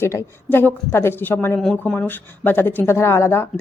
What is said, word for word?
এটাই। যাই হোক, তাদের যেসব মানে মূর্খ মানুষ বা যাদের চিন্তাধারা আলাদা,